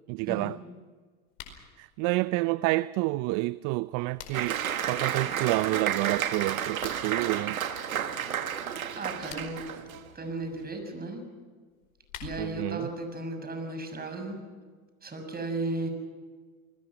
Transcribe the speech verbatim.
Diga lá. Não, eu ia perguntar, e tu, e tu, como é que, qual que é o teu planos agora pro, pro futuro? Ah, cara, eu terminei direito, né? E aí eu tava Uhum. tentando entrar no mestrado, só que aí